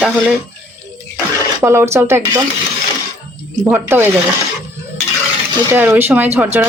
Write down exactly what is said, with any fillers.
তাহলে পোলাওর চালটা একদম ভর্তা হয়ে যাবে। এটা আর ওই সময় ঝরঝরা